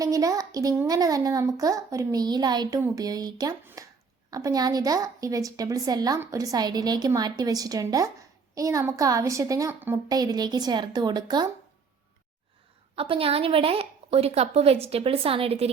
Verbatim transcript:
അല്ലെങ്കിൽ ഇതിങ്ങനെ തന്നെ നമുക്ക് ഒരു മീലായിട്ടും ഉപയോഗിക്കാം. അപ്പോൾ ഞാനിത് ഈ വെജിറ്റബിൾസ് എല്ലാം ഒരു സൈഡിലേക്ക് മാറ്റി വെച്ചിട്ടുണ്ട്. ഇനി നമുക്ക് ആവശ്യത്തിന് മുട്ട ഇതിലേക്ക് ചേർത്ത് കൊടുക്കാം. അപ്പോൾ ഞാനിവിടെ ഒരു കപ്പ് വെജിറ്റബിൾസ് ആണ് എടുത്തിരിക്കുന്നത്.